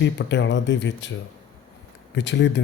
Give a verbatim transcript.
ਪਟਿਆਲਾ ਦੇ ਵਿੱਚ ਪਿਛਲੇ ਦਿਨ